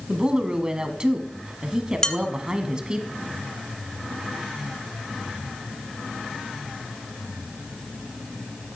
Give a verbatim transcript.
The Boolaroo went out too, but he kept well behind his people.